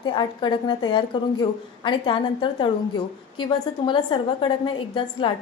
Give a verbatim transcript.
ते आठ कडकण्या तयार करून घेऊ आणि त्यानंतर तळून घेऊ, किंवा जर तुम्हाला सर्व कडकण्या एकदाच लाट